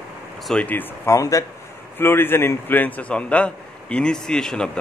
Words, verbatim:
So it is found that flow region influences on the initiation of the